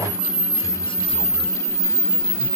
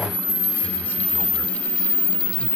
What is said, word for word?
(no speech)